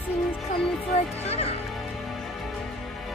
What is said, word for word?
He's coming for a attack.